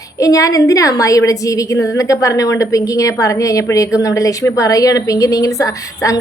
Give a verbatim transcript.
ഞാൻ എന്തിനാ അമ്മായി ഇവിടെ ജീവിക്കുന്നത് എന്നൊക്കെ പറഞ്ഞുകൊണ്ട് പിങ്കി ഇങ്ങനെ പറഞ്ഞു കഴിഞ്ഞപ്പോഴേക്കും നമ്മുടെ ലക്ഷ്മി പറയുകയാണ്, പിങ്കി നീ ഇങ്ങനെ